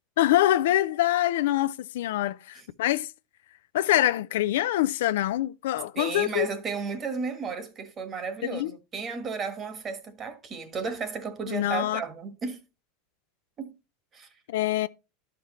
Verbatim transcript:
Verdade, nossa senhora. Mas você era criança, não? Qua- Quantos Sim, mas anos? eu tenho muitas memórias, porque foi Tem? maravilhoso. Quem adorava uma festa tá aqui. Toda festa que eu podia estar, eu Não. tava.